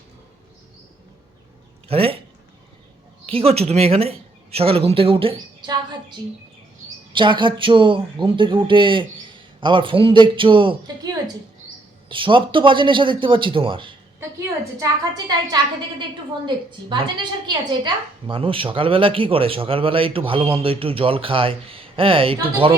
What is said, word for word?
আরে কি করছো তুমি এখানে সকালে ঘুম থেকে উঠে? চা খাচ্ছি। চা খাচ্ছ ঘুম থেকে উঠে, আবার ফোন দেখছো? তা কি হয়েছে? সব তো বাজে নেশা দেখতে পাচ্ছি তোমার। তা কি হয়েছে? চা খাচ্ছি তাই চা খেতে খেতে একটু ফোন দেখছি। বাজে নেশার কি আছে এটা? মানুষ সকালবেলা কি করে, সকালবেলা একটু ভালো মন্দ একটু জল খায়, হ্যাঁ একটু গরম